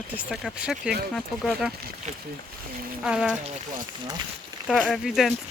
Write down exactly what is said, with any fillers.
To jest taka przepiękna pogoda, ale to ewidentnie